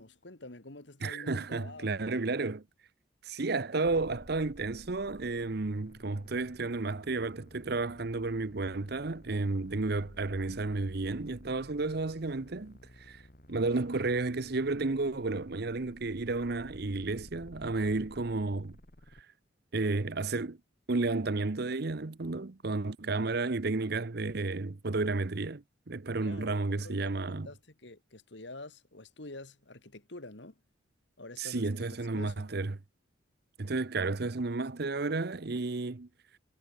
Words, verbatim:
Pues cuéntame, ¿cómo te está yendo el trabajo? Claro, claro. Sí, ha estado, ha estado intenso. Em, como estoy estudiando el máster y aparte estoy trabajando por mi cuenta, em, tengo que organizarme bien y he estado haciendo eso básicamente. Mandar unos correos y qué sé yo, pero tengo, bueno, mañana tengo que ir a una iglesia a medir como, eh, hacer un levantamiento de ella en el fondo, con cámaras y técnicas de eh, fotogrametría. Es para un Ya, ramo que se porque me llama. comentaste que, que estudiabas o estudias arquitectura, ¿no? Ahora estás Sí, estoy haciendo haciendo un eso. máster. Estoy, claro, estoy haciendo un máster ahora y